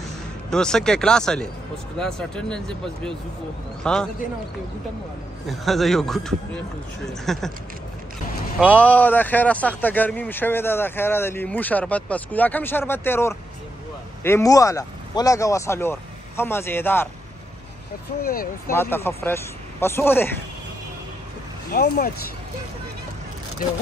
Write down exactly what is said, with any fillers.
نو څه کې کلاس علي اوس کلاس اټینډنس بس به زو ها زه دینه ته ګټم واله زه یو ګټو او د خیره سخته ګرمي مشوي ده د خیره د لیمو شربت پس کو دا کوم شربت تیرور لیمو والا ولګه وسلور خو مزیدار ما ته خو فرش پسو ده how much